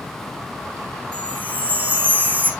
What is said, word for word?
(no speech)